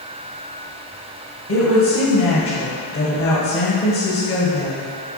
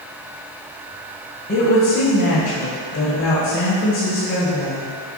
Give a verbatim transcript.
It would seem natural that about San Francisco Bay